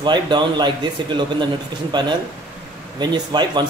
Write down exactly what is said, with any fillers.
Swipe down like this, it will open the notification panel. When you swipe once